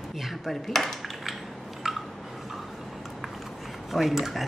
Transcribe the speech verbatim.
यहाँ पर भी ऑयल लगा